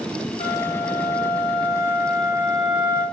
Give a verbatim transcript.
(no speech)